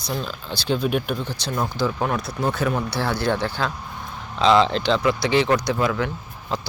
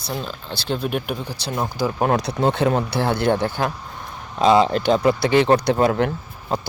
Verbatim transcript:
আজকে ভিডিওর টপিক হচ্ছে নখ দর্পণ অর্থাৎ নখের মধ্যে হাজিরা দেখা। এটা প্রত্যেকেই করতে পারবেন, অত